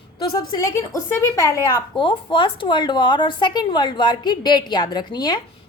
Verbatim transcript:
तो सबसे लेकिन उससे भी पहले आपको फर्स्ट वर्ल्ड वॉर और सेकेंड वर्ल्ड वॉर की डेट याद रखनी है।